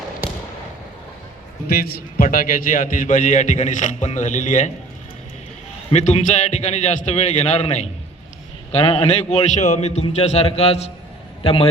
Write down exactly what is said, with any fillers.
नुकतीच फटाक्याची आतिषबाजी या ठिकाणी संपन्न झालेली आहे. मी तुमचा या ठिकाणी जास्त वेळ घेणार नाही, कारण अनेक वर्ष मी तुमच्यासारखाच त्या